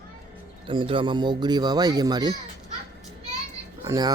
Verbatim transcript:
તો મિત્રો આમાં મોગરી વાવાઈ ગઈ મારી અને